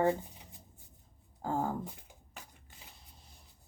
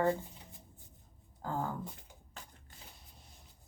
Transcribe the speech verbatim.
Um,